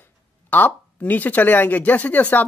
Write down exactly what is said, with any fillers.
आप नीचे चले आएंगे। जैसे जैसे आप